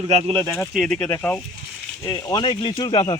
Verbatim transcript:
গাছগুলো দেখাচ্ছি, এদিকে দেখাও, অনেক লিচুর গাছ আছে।